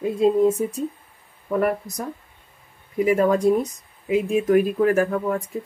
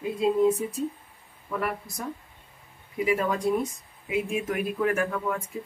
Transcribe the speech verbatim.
এই যে নিয়ে এসেছি কলার খোসা ফেলে দেওয়া জিনিস, এই দিয়ে তৈরি করে দেখাবো আজকে